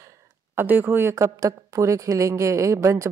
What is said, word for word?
अब देखो ये कब तक पूरे खिलेंगे, ये बंच